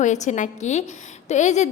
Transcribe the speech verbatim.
হয়েছে নাকি। তো এই যে